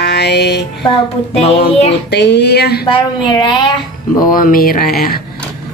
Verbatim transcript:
bawang putih, bawang putih, bawang merah, bawang merah.